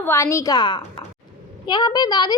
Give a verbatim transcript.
वानिका। यहाँ पे दादी